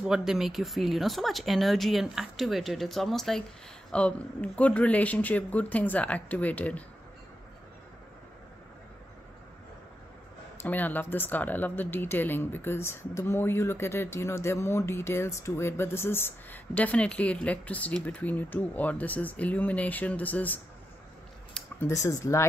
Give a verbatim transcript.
what they make you feel, you know, so much energy and activated. It's almost like a good relationship, good things are activated. I mean, I love this card. I love the detailing, because the more you look at it, you know, there are more details to it. But this is definitely electricity between you two, or this is illumination. This is, this is light.